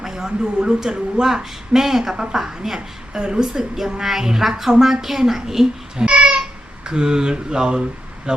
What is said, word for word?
มาย้อนดูลูกจะรู้ว่าแม่กับป้าป๋าเนี่ยเออรู้สึกยังไงรักเขามากแค่ไหนคือเรา